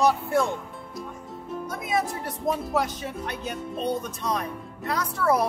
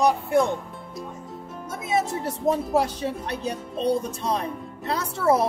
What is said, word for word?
not filled. Let me answer just one question I get all the time. Pastor All